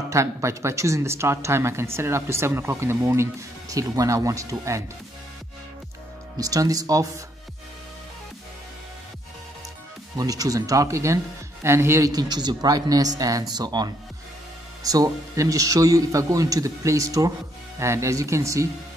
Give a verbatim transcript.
time, by, by choosing the start time, I can set it up to seven o'clock in the morning till when I want it to end. Let's turn this off. I'm going to choose on dark again, and here you can choose your brightness and so on. So let me just show you. If I go into the Play Store, and as you can see,